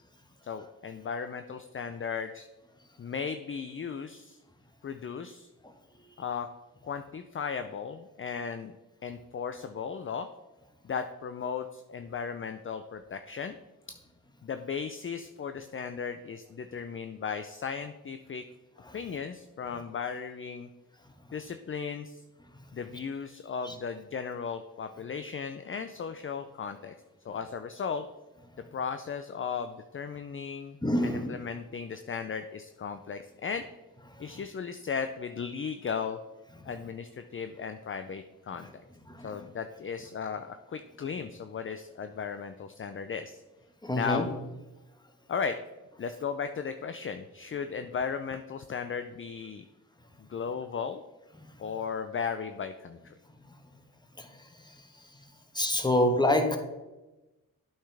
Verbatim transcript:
So environmental standards may be used, produce a quantifiable and enforceable law that promotes environmental protection. The basis for the standard is determined by scientific opinions from varying disciplines, the views of the general population, and social context. So, as a result, the process of determining and implementing the standard is complex and is usually set with legal, administrative, and private context. So, that is uh, a quick glimpse of what is environmental standard is. Now, Mm-hmm. all right, let's go back to the question. Should environmental standard be global or vary by country? So, like